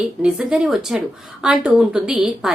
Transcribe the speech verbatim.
నిజంగానే వచ్చాడు అంటూ ఉంటుంది.